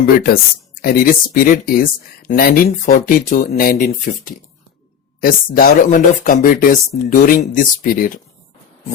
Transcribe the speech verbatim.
Emeritus, and its period is nineteen forty to nineteen fifty. Yes, development of computers during this period.